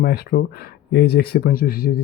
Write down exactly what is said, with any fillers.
Maestro age एकशे पंचवीस C C